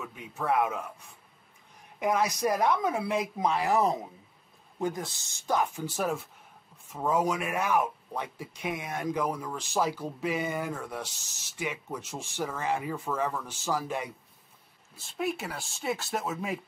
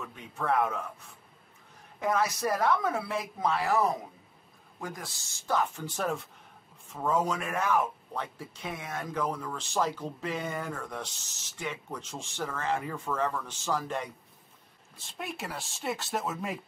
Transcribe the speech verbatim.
would be proud of. And I said, I'm going to make my own with this stuff instead of throwing it out like the can, go in the recycle bin, or the stick, which will sit around here forever on a Sunday. Speaking of sticks that would make